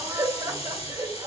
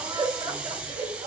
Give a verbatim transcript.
(no speech)